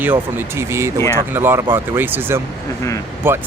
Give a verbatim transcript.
from the T V, they yeah. were talking a lot about the racism, mm-hmm. but